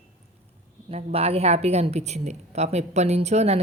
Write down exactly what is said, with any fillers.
నాకు బాగా హ్యాపీగా అనిపించింది. పాపం ఎప్పటి నుంచో నన్ను